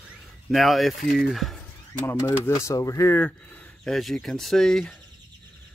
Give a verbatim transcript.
Now if you, I'm going to move this over here, as you can see,